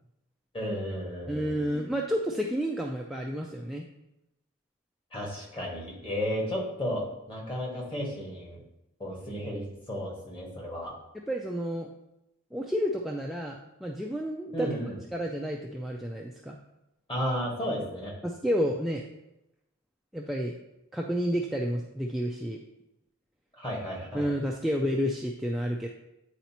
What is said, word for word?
うーん、まあちょっと責任感もやっぱりありますよね。確かに。えー、ちょっと、なかなか精神をすり減りそうですね、それは。やっぱりその、お昼とかなら、まあ自分だけのうんうん。力じゃない時もあるじゃないですか。ああ、そうですね。助けをね、やっぱり確認できたりもできるし、はいはいはい。うん、助け呼べるしっていうのはあるけど、